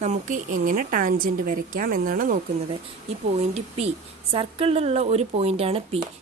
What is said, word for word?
നമുക്ക് എങ്ങനെ ടാൻജന്റ് വരയ്ക്കാം എന്നാണ് നോക്കുന്നത്. ഈ പോയിന്റ് പി, സർക്കിളിലുള്ള ഒരു പോയിന്റാണ് പി.